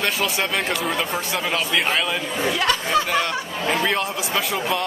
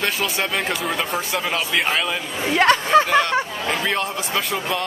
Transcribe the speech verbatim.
Special seven because we were the first seven off the island. Yeah. And, uh, and we all have a special bond.